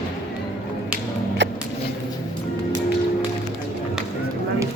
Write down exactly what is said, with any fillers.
(no speech)